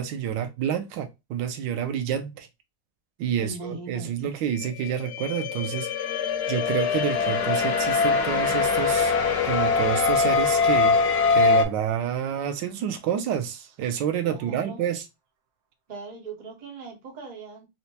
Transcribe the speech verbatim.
señora blanca, una señora brillante. Y eso, eso es lo Imagínate. que dice que ella recuerda. Entonces, yo creo que en el campo sí existen todos estos, como todos estos seres que, que de verdad hacen sus cosas. Es sobrenatural, Claro, pues. claro, yo creo que en la época de antes